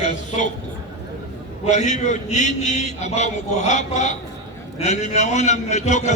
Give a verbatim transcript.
soko. Kwa hivyo nyinyi ambao mko hapa na nimeona mmetoka